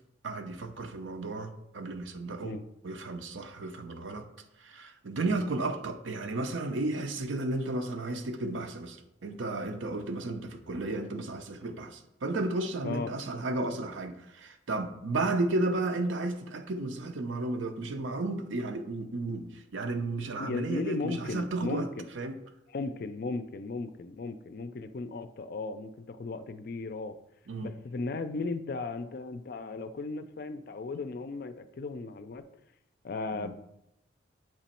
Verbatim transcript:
قعد يفكر في الموضوع قبل ما يصدقه مم. ويفهم الصح ويفهم الغلط، الدنيا هتكون ابطأ. يعني مثلا ايه، يحس كده ان انت مثلا عايز تكتب بحث مثلا، انت انت قلت مثلا انت في الكليه انت بس عايز تكتب بحث، فانت بتخش على النت، اه. اسهل حاجه واسرع حاجه. طب بعد كده بقى انت عايز تتاكد من صحه المعلومه دوت، مش المعلومه يعني م- م- يعني مش يا العمليه زميلي ديت مش عايزها ممكن بتاخد وقت، ممكن فاهم؟ ممكن ممكن ممكن ممكن ممكن يكون ابطأ، اه ممكن تاخد وقت كبير، اه. بس امم. في النهايه يا زميلي، انت انت انت لو كل الناس فاهم اتعودوا ان هم يتاكدوا من المعلومات، آه